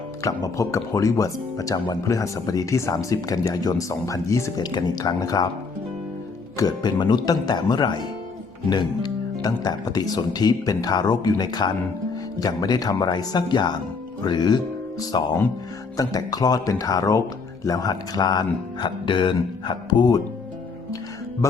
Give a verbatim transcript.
กลับมาพบกับ Hollywood ประจำวันพฤหัสบดีที่สามสิบกันยายนสองพันยี่สิบเอ็ดกันอีกครั้งนะครับเกิดเป็นมนุษย์ตั้งแต่เมื่อไหร่ หนึ่ง. ตั้งแต่ปฏิสนธิเป็นทารกอยู่ในครรภ์ยังไม่ได้ทำอะไรสักอย่างหรือ สอง. ตั้งแต่คลอดเป็นทารกแล้วหัดคลานหัดเดินหัดพูด